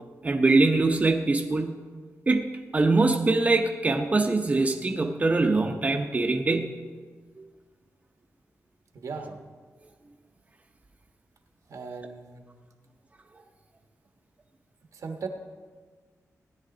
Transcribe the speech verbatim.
and building looks like peaceful. It almost feels like campus is resting after a long time tearing day. Yeah, and sometimes